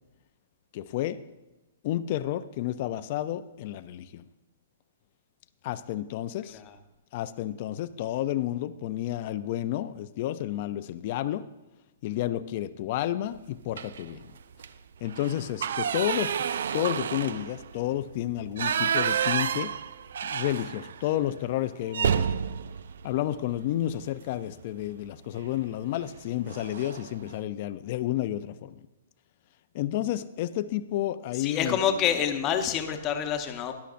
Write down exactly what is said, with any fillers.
que fue un terror que no está basado en la religión. Hasta entonces, claro. hasta entonces todo el mundo ponía el bueno es Dios, el malo es el diablo, y el diablo quiere tu alma y pórtate bien. Entonces, este, todos, todos lo que tú me digas, todos tienen algún tipo de tinte religioso, todos los terrores que hablamos con los niños acerca de, este, de, de las cosas buenas y las malas, siempre sale Dios y siempre sale el diablo, de alguna y otra forma. Entonces, este tipo ahí... Sí, es como que el mal siempre está relacionado